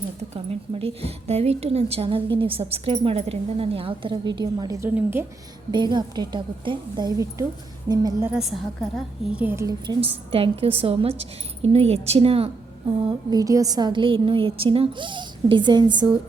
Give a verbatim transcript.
ಅದು ಕಮೆಂಟ್ ಮಾಡಿ. ದಯವಿಟ್ಟು ನನ್ನ ಚಾನಲ್ಗೆ ನೀವು ಸಬ್ಸ್ಕ್ರೈಬ್ ಮಾಡೋದ್ರಿಂದ ನಾನು ಯಾವ ಥರ ವೀಡಿಯೋ ಮಾಡಿದರೂ ನಿಮಗೆ ಬೇಗ ಅಪ್ಡೇಟ್ ಆಗುತ್ತೆ. ದಯವಿಟ್ಟು ನಿಮ್ಮೆಲ್ಲರ ಸಹಕಾರ ಹೀಗೆ ಇರಲಿ friends. Thank you so much. ಇನ್ನೂ ಹೆಚ್ಚಿನ ವೀಡಿಯೋಸ್ ಆಗಲಿ, ಇನ್ನೂ ಹೆಚ್ಚಿನ ಡಿಸೈನ್ಸು